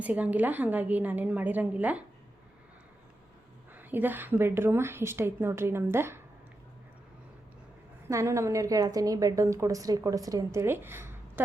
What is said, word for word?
ಸಿಗಂಗಿಲ್ಲ, ಹಾಗಾಗಿ ನಾನೇನು ಮಾಡಿರಂಗಿಲ್ಲ. ಇದು ಬೆಡ್ರೂಮ್ ಇಷ್ಟ ಐತೆ ನೋಡ್ರಿ ನಮ್ದು. ನಾನು ನಮ್ಮ ಮನೆಯವ್ರಿಗೆ ಹೇಳತ್ತೀನಿ ಬೆಡ್ ಒಂದು ಕೊಡಿಸ್ರಿ ಕೊಡಿಸ್ರಿ ಅಂತೇಳಿ.